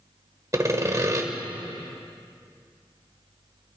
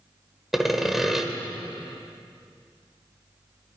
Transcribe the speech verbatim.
(no speech)